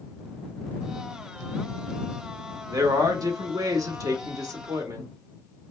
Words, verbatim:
There are different ways of taking disappointment.